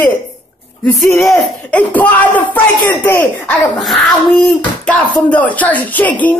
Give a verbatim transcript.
this. You see this? It's part of the freaking thing. I got the Halloween, got from the Church of Chicken.